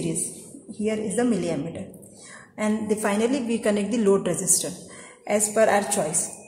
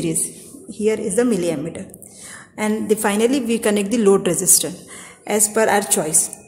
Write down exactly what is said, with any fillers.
Here is the milliammeter. And the finally we connect the load resistor as per our choice.